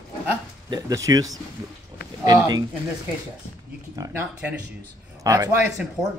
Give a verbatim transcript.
Huh? The, the shoes? Anything? Um, in this case, yes. You can, right. Not tennis shoes. That's right. Why it's important.